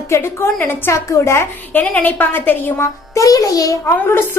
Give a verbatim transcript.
கெடுக்கும்னு நினைச்சா கூட என்ன நினைப்பாங்க தெரியுமா? தெரியலையே, அவங்களோட